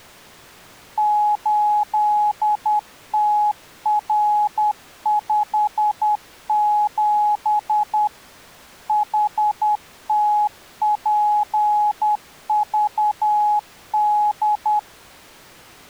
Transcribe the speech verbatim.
(no speech)